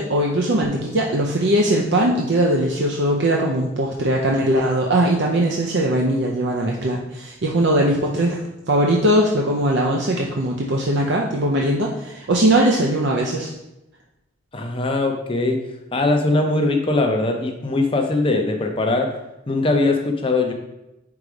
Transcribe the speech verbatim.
O incluso mantequilla, lo fríes el pan y queda delicioso, queda como un postre acanelado. Ah, y también esencia de vainilla lleva la mezcla. Y es uno de mis postres favoritos, lo como a la once, que es como tipo cena acá, tipo merienda. O si no, al desayuno a veces. Ah, ok. Ah, la suena muy rico, la verdad, y muy fácil de, de preparar. Nunca había escuchado yo